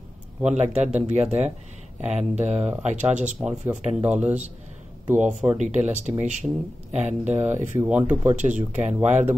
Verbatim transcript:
one like that, then we are there. And uh, I charge a small fee of ten dollars to offer detailed estimation, and uh, if you want to purchase, you can wire the